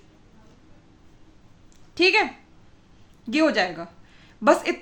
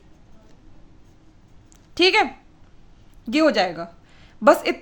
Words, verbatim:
ठीक है, ये हो जाएगा बस।